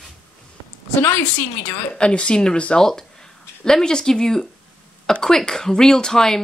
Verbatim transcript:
So now you've seen me do it, and you've seen the result. Let me just give you a quick real-time